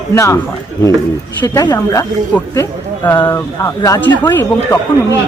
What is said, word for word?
না হয় সেটাই আমরা করতে রাজি হই এবং তখন উনি